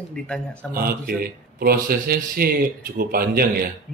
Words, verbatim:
ditanya sama. Oke, okay. Prosesnya sih cukup panjang ya.